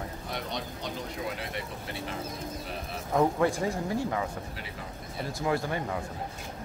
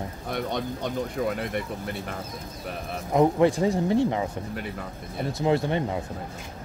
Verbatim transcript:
I, I'm, I'm not sure. I know they've got mini marathons. But, um, oh, wait, today's a mini marathon? A mini marathon, yeah. And then tomorrow's the main marathon?